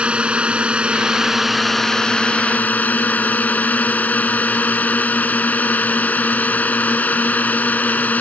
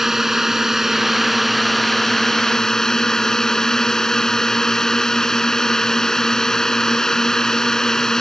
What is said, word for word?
(no speech)